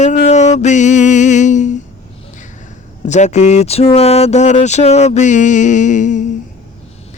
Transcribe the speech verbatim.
রবি যা কিছু আধার সবই